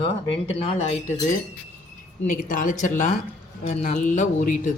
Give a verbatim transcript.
ரெண்டு நாள் ஆயிட்டுது. இன்றைக்கி தாளிச்சிடலாம். நல்லா ஊறிட்டுது.